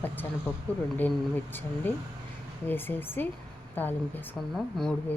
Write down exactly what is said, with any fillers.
పచ్చనపప్పు, రెండు ఎండుమిర్చి అండి వేసేసి తాలింపు వేసుకుందాం. మూడు